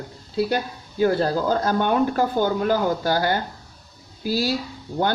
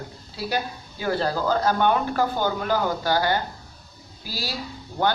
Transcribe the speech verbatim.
ठीक है, ये हो जाएगा। और अमाउंट का फॉर्मूला होता है पी वन